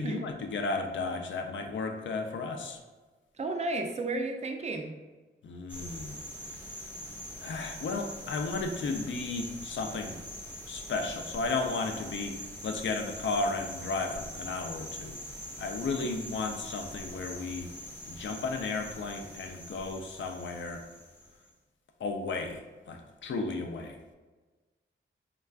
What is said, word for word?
you'd like to get out of Dodge, that might work uh, for us. Oh, nice. So where are you thinking? Mm. Well, I want it to be something special. So I don't want it to be, let's get in the car and drive an hour or two. I really want something where we jump on an airplane and go somewhere away, like truly away.